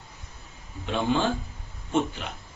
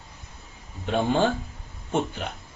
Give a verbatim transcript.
Brahmaputra.